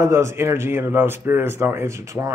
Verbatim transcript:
Those energy and those spirits don't intertwine.